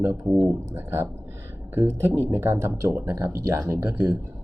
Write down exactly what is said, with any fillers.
อุณหภูมินะครับคือเทคนิคในการทำโจทย์นะครับอีกอย่างหนึ่งก็คือ